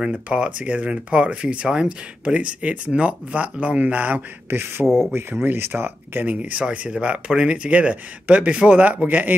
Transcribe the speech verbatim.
in the park together in the park a few times, but it's it's not that long now before we can really start getting excited about putting it together. But before that, we'll get in